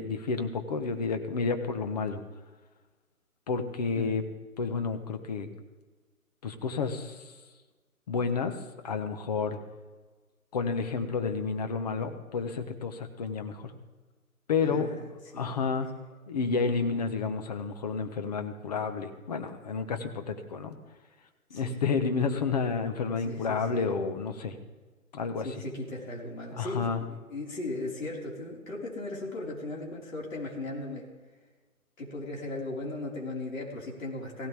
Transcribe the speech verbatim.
difiere un poco, yo diría que me iría por lo malo, porque, pues bueno, creo que, pues cosas buenas, a lo mejor con el ejemplo de eliminar lo malo, puede ser que todos actúen ya mejor, pero, sí. ajá, y ya eliminas, digamos, a lo mejor una enfermedad incurable, bueno, en un caso hipotético, ¿no? Este, eliminas una enfermedad sí, incurable sí, sí. o no sé, algo sí, así. Que quitas algo malo. Ajá. Sí, y, sí, es cierto, creo que tienes razón porque al final de cuentas ahorita imaginándome que podría ser algo bueno, no tengo ni idea, pero sí tengo bastante